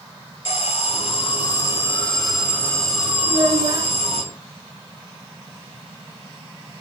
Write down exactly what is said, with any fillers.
Mama.